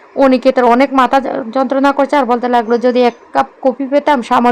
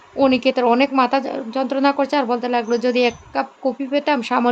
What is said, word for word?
অনিকেতের অনেক মাথা যন্ত্রণা করছে আর বলতে লাগলো যদি এক কাপ কফি পেতাম সামান্য